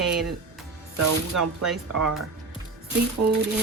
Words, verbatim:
And so we're gonna place our seafood in.